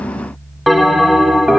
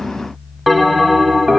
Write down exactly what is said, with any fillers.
(no speech)